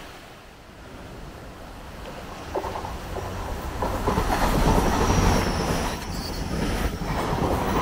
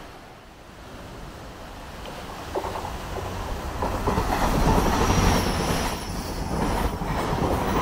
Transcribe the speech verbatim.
(no speech)